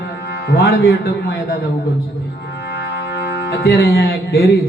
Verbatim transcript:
વાણવી અટકમાં એ દાદા ઉગમ છે. અત્યારે અહીંયા એક ડેરી